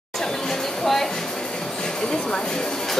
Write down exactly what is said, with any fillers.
Siya man ganit, hoy. It is my